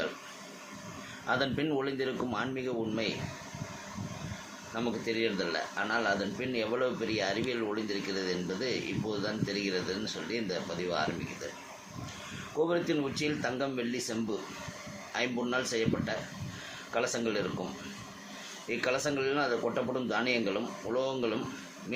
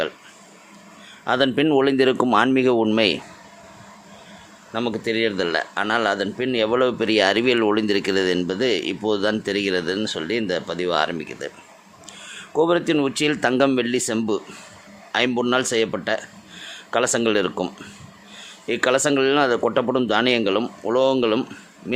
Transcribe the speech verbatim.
அதன் பின் ஒளிந்திருக்கும் ஆன்மீக உண்மை நமக்கு தெரியறதில்ல. ஆனால் அதன் பின் எவ்வளவு பெரிய அறிவியல் ஒளிந்திருக்கிறது என்பது இப்போது தான் தெரிகிறதுன்னு சொல்லி இந்த பதிவு ஆரம்பிக்குது. கோபுரத்தின் உச்சியில் தங்கம், வெள்ளி, செம்பு ஐம்பொன்னால் செய்யப்பட்ட கலசங்கள் இருக்கும். இக்கலசங்களிலும் அது கொட்டப்படும் தானியங்களும் உலோகங்களும்